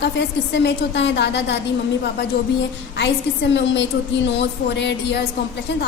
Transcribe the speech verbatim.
का फेस किससे मैच होता है, दादा दादी मम्मी पापा जो भी हैं। आइज़ किससे मैच होती है, नोज, फोरहेड, ईयर्स, कॉम्प्लेक्शन।